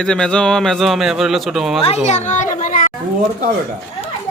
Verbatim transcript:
এই যে মেজো মামা মেজো মামা এবার হলো ছোট মামা ছোট মামা ওর কা বেটা